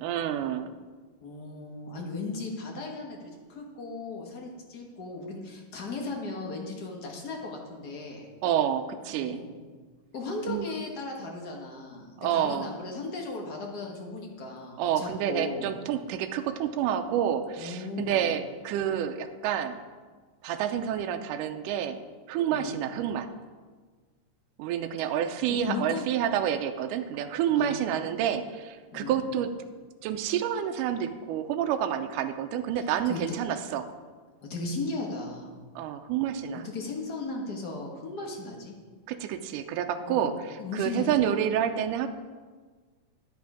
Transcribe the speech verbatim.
음. 어, 아니 왠지 바다에 사는 애들이 좀 크고 살이 찔고 우린 강에 사면 왠지 좀 날씬할 것 같은데 어, 그치. 그 환경에 따라 다르잖아. 근데 강은 어, 아무래도 상대적으로 바다보다는 좋으니까 어, 근데 내 좀 작고. 통, 되게 크고 통통하고, 음. 근데 그 약간 바다 생선이랑 다른 게 흙맛이 나, 음. 흙맛. 우리는 그냥 얼씨, 물맛? 얼씨하다고 얘기했거든? 근데 흙맛이 아, 나는데, 음. 그것도 좀 싫어하는 사람도 있고, 호불호가 많이 가리거든? 근데 나는 그거 되게, 괜찮았어. 어, 되게 신기하다. 어, 흙맛이 나. 어떻게 생선한테서 흙맛이 나지? 그치, 그치. 그래갖고, 어, 너무 그 생선 신기하다. 요리를 할 때는